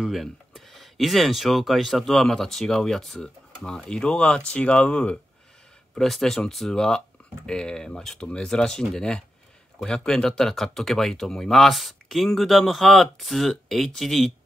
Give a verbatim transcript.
えん。以前紹介したとはまた違うやつ。まあ、色が違うプレイステーションツーは、えー、まあちょっと珍しいんでね、ごひゃくえんだったら買っとけばいいと思います。キングダムハーツ エイチディー